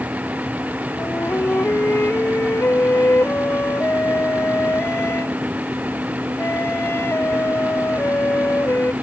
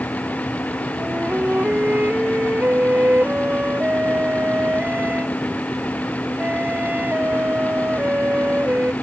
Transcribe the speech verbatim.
(no speech)